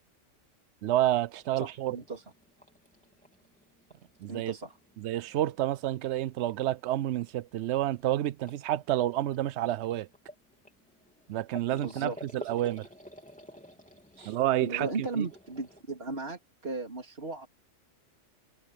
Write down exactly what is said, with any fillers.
اللي هو تشتغل صح، حر. انت صح. انت زي صح. زي الشرطة مثلا كده، إيه، انت لو جالك امر من سيادة اللواء انت واجب التنفيذ حتى لو الامر ده مش على هواك، لكن لازم تنفذ بالظبط. الاوامر اللي هو يعني هيتحكم انت لما فيك. بت- بت- بيبقى معاك مشروع